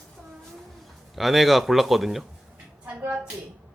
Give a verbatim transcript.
아내가 골랐거든요. 잘 골랐지?